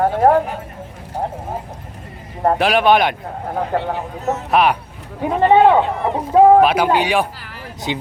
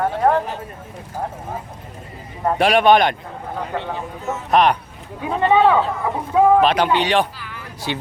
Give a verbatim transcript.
Dolo pangalan? Ha? Sino nanalo? Batang Pilyo. Si